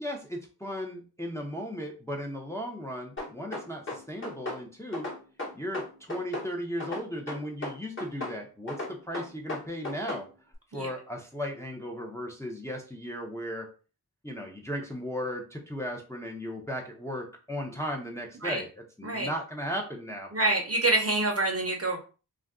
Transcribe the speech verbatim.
Yes, it's fun in the moment, but in the long run, one, it's not sustainable, and two, you're twenty, thirty years older than when you used to do that. What's the price you're gonna pay now Yeah. for a slight hangover versus yesteryear where, you know, you drank some water, took two aspirin, and you were back at work on time the next Right. day? That's Right. not gonna happen now. Right. You get a hangover and then you go